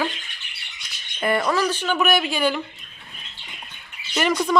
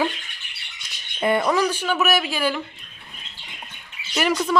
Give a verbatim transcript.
Ee, onun dışında buraya bir gelelim. Benim kızım